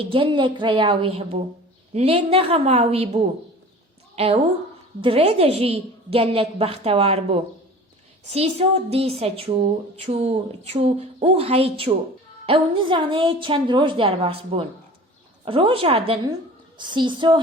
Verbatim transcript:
gelek reyawî hebû lê nexemawî bû ew dirê de jî gelek bextewar bû sîsot dîse çû çû çû û hey çû ew nizane çend roj derbas bûn roja din sîso